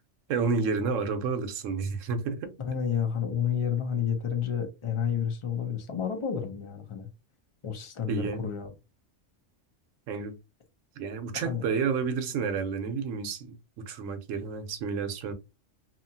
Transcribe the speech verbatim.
E onun yerine araba alırsın yani. Aynen ya, hani onun yerine hani yeterince enayi birisine olabilirsin. Ama araba alırım yani, hani o sistemleri İyi. kuruyor. Yani, yani uçak Hani dahi alabilirsin herhalde, ne bileyim, uçurmak yerine simülasyon.